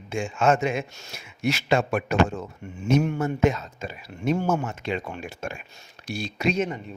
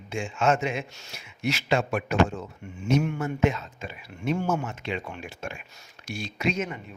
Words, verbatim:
ಇದ್ದೆ. ಆದರೆ ಇಷ್ಟಪಟ್ಟವರು ನಿಮ್ಮಂತೆ ಆಗ್ತಾರೆ, ನಿಮ್ಮ ಮಾತು ಕೇಳ್ಕೊಂಡಿರ್ತಾರೆ. ಈ ಕ್ರಿಯೆನ ನೀವು